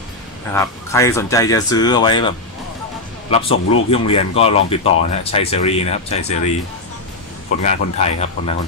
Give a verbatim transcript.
นะครับใครสนใจจะซื้อเอาไว้แบบรับส่งลูกที่โรงเรียนก็ลองติดต่อนะชัยเสรีนะครับชัยเสรีผลงานคนไทยครับผลงานคน